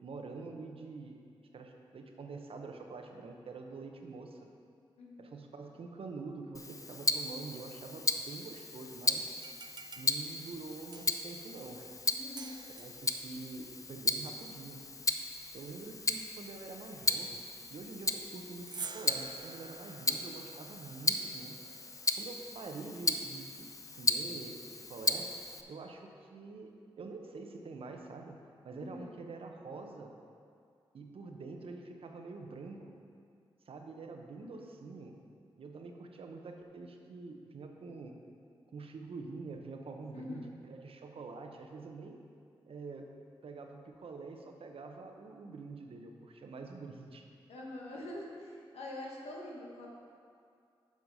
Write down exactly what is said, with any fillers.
morango e de. Acho que era leite condensado, era chocolate branco, que era do leite moça. Era como se fosse quase que um canudo que você ficava tomando. Eu achava bem gostoso, mas não durou muito tempo, não. Eu acho que foi bem rapidinho. Eu lembro que quando eu era mais novo, e hoje em dia eu não curto muito picolé, mas quando eu era mais novo eu gostava muito, muito. Quando eu parei de, de comer picolé, eu acho que. Eu nem sei se tem mais, sabe? Mas era um que ele era rosa e por dentro ele ficava meio branco, sabe? Ele era bem docinho. E eu também curtia muito aqueles que vinha com, com figurinha, vinha com algum brinde, que era de chocolate. Às vezes eu nem eh, pegava o picolé e só pegava o, o brinde dele. Eu curtia mais o brinde. Aham. Ah, eu acho tão lindo.